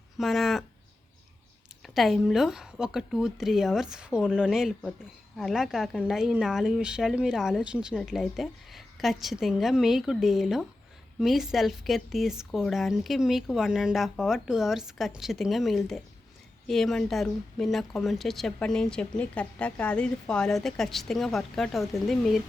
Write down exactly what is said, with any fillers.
మన టైంలో ఒక టూ త్రీ అవర్స్ ఫోన్లోనే వెళ్ళిపోతాయి. అలా కాకుండా ఈ నాలుగు విషయాలు మీరు ఆలోచించినట్లయితే ఖచ్చితంగా మీకు డేలో మీ సెల్ఫ్ కేర్ తీసుకోవడానికి మీకు one and half hour two hours ఖచ్చితంగా మిగులుతాయి. ఏమంటారు? మీరు నాకు కామెంట్ చేసి చెప్పండి. నేను చెప్పిన కరెక్టా కాదు, ఇది ఫాలో అయితే ఖచ్చితంగా వర్కౌట్ అవుతుంది. మీరు